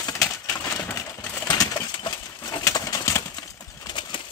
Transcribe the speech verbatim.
(no speech)